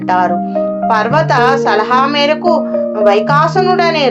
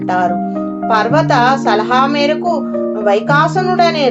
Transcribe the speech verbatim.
అంటారు. పర్వత సలహా మేరకు వైకాసనుడనే